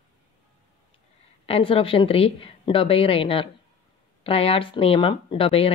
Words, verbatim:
Answer option three ഡൊബൈറൈനർ. Triads നിയമം ഡൊബൈറൈനർ